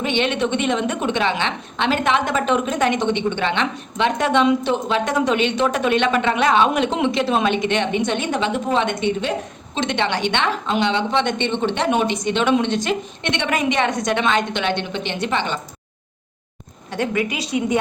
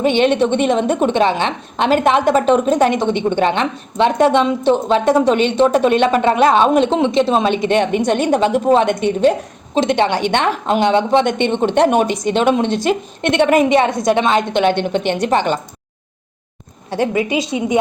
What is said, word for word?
ஏழு தொகுதியில் வந்து கொடுக்குறாங்க. அதுமாதிரி தாழ்த்தப்பட்டோருக்குன்னு தனி தொகுதி கொடுக்குறாங்க. வர்த்தகம் தொ வர்த்தகம் தொழில் தோட்ட தொழிலாக பண்ணுறாங்களா அவங்களுக்கும் முக்கியத்துவம் அளிக்குது அப்படின்னு சொல்லி இந்த வகுப்புவாத தீர்வு கொடுத்துட்டாங்க. இதான் அவங்க வகுப்புவாத தீர்வு கொடுத்த நோட்டீஸ். இதோட முடிஞ்சிச்சு. இதுக்கப்புறம் இந்திய அரசு சட்டம் ஆயிரத்தி தொள்ளாயிரத்தி முப்பத்தி அஞ்சு பார்க்கலாம். அதே பிரிட்டிஷ் இந்தியா